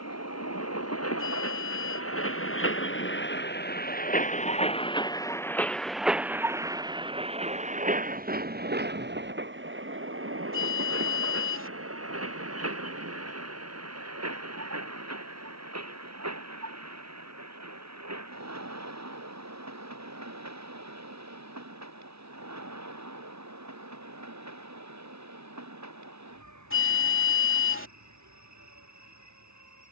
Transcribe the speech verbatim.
(no speech)